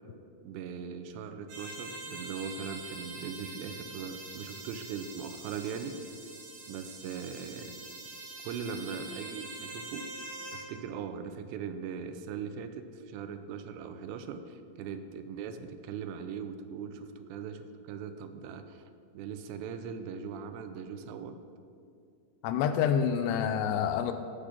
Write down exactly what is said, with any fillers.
بشهر اتناشر اللي هو فعلا كان نزل في الآخر، ما ما شفتوش غير مؤخرا يعني. بس آه، كل لما أجي أشوفه أفتكر اه أنا فاكر إن السنة اللي فاتت في شهر اتناشر أو حداشر كانت الناس بتتكلم عليه وتقول شفتوا كذا شفتوا كذا، طب ده ده لسه نازل، ده جو عمل، ده جو سوى. عامة آه، أنا